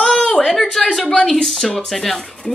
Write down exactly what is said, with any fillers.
Oh, Energizer Bunny, he's so upside down.